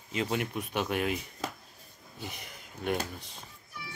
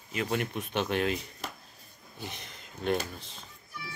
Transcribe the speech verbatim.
यो पनि पुस्तक हो है। ल हेर्नुहोस्।